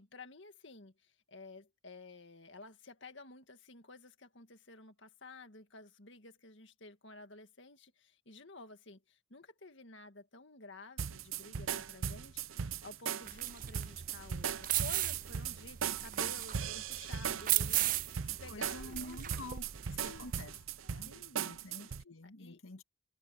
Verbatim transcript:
Pra mim, assim, eh eh, ela se apega muito, assim, em coisas que aconteceram no passado e com as brigas que a gente teve quando era adolescente. E de novo, assim, nunca teve nada tão grave de briga entre a gente, ao ponto de uma prejudicar a outra. Coisas foram ditas, cabelos foram puxados, olhos Coisa pegados. normal, isso acontece. Entendi, E entendi.